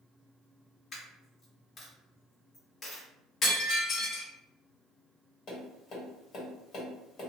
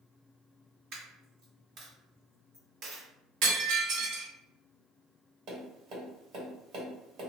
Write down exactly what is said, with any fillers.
(no speech)